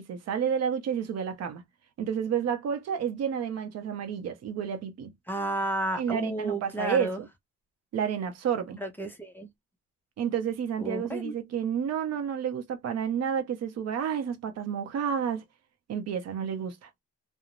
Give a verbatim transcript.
se sale de la ducha y se sube a la cama. Entonces ves la colcha, es llena de manchas amarillas y huele a pipí. Ah, En la arena no uh, pasa claro, eso, la arena absorbe. creo que sí. Entonces sí, Uh, Santiago sí bueno, dice que no, no, no le gusta para nada que se suba, ah, esas patas mojadas, empieza, no le gusta.